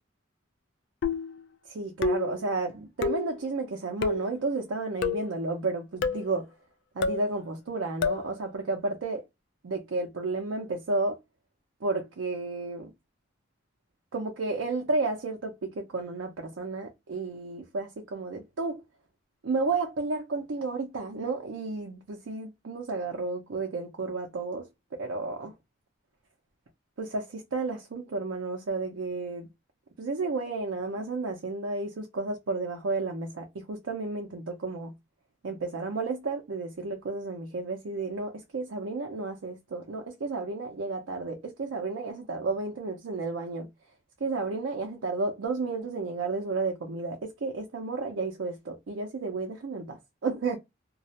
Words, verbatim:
Sí, claro, o sea, tremendo chisme que se armó, ¿no? Y todos estaban ahí viéndolo, pero pues digo, a vida con postura, ¿no? O sea, porque aparte de que el problema empezó porque como que él traía cierto pique con una persona y fue así como de tú, me voy a pelear contigo ahorita, ¿no? Y pues sí, nos agarró de que en curva a todos, pero pues así está el asunto, hermano, o sea, de que pues ese güey nada más anda haciendo ahí sus cosas por debajo de la mesa y justo a mí me intentó como empezar a molestar de decirle cosas a mi jefe así de, no, es que Sabrina no hace esto, no, es que Sabrina llega tarde, es que Sabrina ya se tardó veinte minutos en el baño, es que Sabrina ya se tardó dos minutos en llegar de su hora de comida, es que esta morra ya hizo esto y yo así de, güey, déjame en paz.